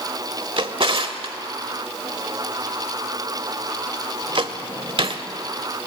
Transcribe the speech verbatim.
(no speech)